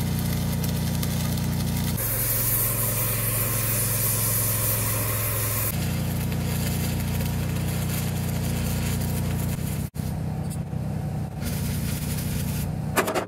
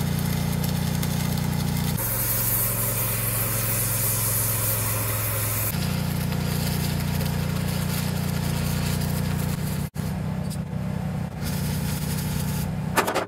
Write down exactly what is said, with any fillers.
(no speech)